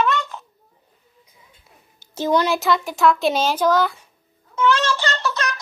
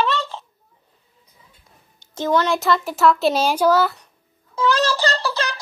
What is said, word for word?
Do you want to talk to Talk and Angela?